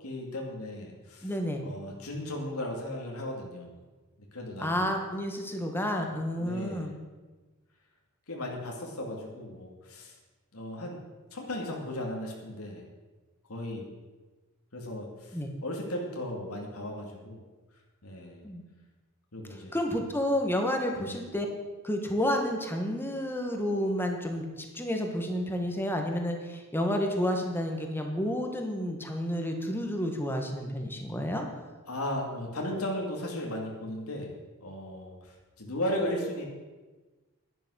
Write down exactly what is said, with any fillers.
기 때문에 네네. 어 준 전문가라고 생각을 하거든요. 네 그래도 나름 아 본인 스스로가? 네. 음. 꽤 많이 봤었어 가지고 뭐 어 한 천 편 이상 보지 않았나 싶은데 거의 그래서 네. 어렸을 때부터 많이 봐 와 가지고 네. 음. 그리고 이제 그럼 보통 영화를 네. 보실 때 그 좋아하는 장르로만 좀 집중해서 보시는 편이세요? 아니면은 영화를 좋아하신다는 게 그냥 모든 장르를 두루두루 좋아하시는 편이신 거예요? 아 뭐 다른 장르도 사실 많이 보는데 어 이제 누아르가 일 순위